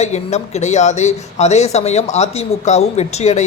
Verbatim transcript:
எண்ணம் கிடையாது. அதே சமயம் அதிமுகவும் வெற்றியடைய